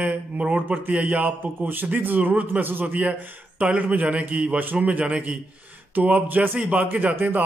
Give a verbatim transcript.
मरोड़ पड़ती है या आपको शदीद ज़रूरत महसूस होती है टॉयलेट में जाने की, वॉशरूम में जाने की, तो आप जैसे ही भाग के जाते हैं तो